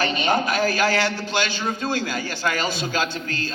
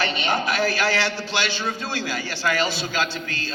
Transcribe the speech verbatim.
I, I, I had the pleasure of doing that. Yes, I also got to be